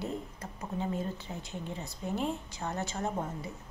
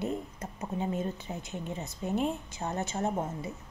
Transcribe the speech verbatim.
తప్పకుండా మీరు ట్రై చేయండి రెసిపీని, చాలా చాలా బాగుంది.